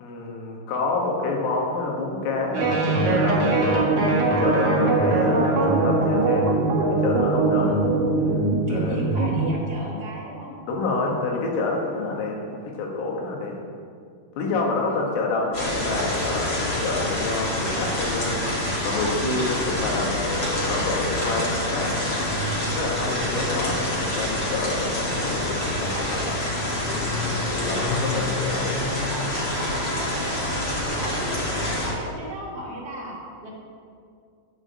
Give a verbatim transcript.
Ừm, có một cái món, a, bún cá mình làm ở cái chợ ở ngay, a, trung tâm Nha Trang, cái chợ rất là lâu đời luôn. Kiểu gì cũng phải đi dạo chợ một cái, đúng hông? Đúng rồi, tại vì cái chợ đó cũng rất là đẹp, một cái chợ cổ rất là đẹp. Lý do mà nó có tên chợ đầm á là, ờ, cái chợ này do người Tày xây nên, và hồi xưa khi mà bảo vệ quan các bạn á, rất là hay ghé qua người ta đi chợ để mua những sản phẩm Tày. Vì vậy nó có tên chợ đầm. Thế đó, gọi người ta à? Là